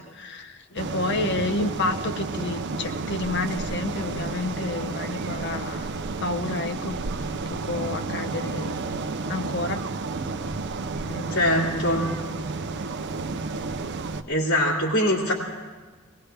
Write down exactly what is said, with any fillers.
E poi è l'impatto che ti, cioè, ti rimane sempre, ovviamente rimane con la paura, ecco, che può accadere ancora. Certo, esatto. Quindi infa-